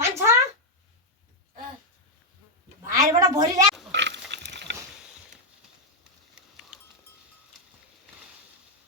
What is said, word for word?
पांच बाहेर बडा भरी रे